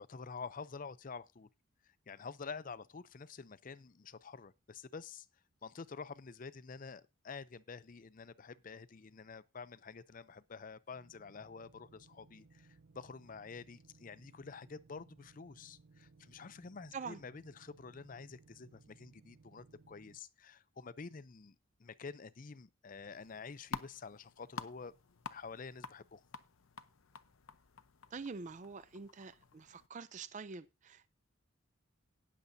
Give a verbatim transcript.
يعتبر ه هافضل أقعد فيها على طول، يعني هافضل قاعد على طول في نفس المكان مش هاتحرك، بس بس منطقة الراحة بالنسبة لي إن أنا قاعد جنب أهلي، إن أنا باحب أهلي، إن أنا باعمل الحاجات اللي أنا باحبها، بانزل على القهوة، باروح لصحابي، باخرج مع عيالي، يعني دي كلها حاجات برضه بفلوس، فمش عارف أجمّع إزاي طبعًا. ما بين الخبرة اللي أنا عايز أكتسبها في مكان جديد بمرتب كويس، وما بين إن مكان قديم آآ أنا عايش فيه بس علشان خاطر هو حواليّا ناس باحبهم. طيب ما هو أنت ما فكّرتش طيب